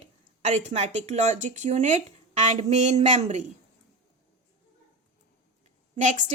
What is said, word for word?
arithmetic logic unit and main memory. Next